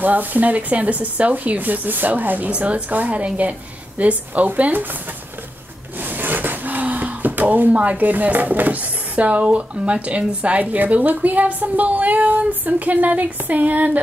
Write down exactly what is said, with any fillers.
Well, kinetic sand, this is so huge, this is so heavy, so let's go ahead and get this open. Oh my goodness, there's so much inside here. But look, we have some balloons, some kinetic sand.